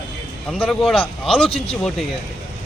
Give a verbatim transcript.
అందరూ కూడా ఆలోచించి ఓటేయాలి.